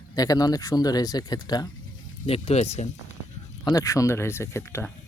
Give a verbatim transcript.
দেখেন অনেক সুন্দর হয়েছে ক্ষেতটা, দেখতে পাচ্ছেন অনেক সুন্দর হয়েছে ক্ষেতটা।